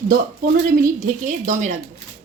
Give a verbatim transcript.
পনেরো মিনিট ঢেকে দমে রাখবো।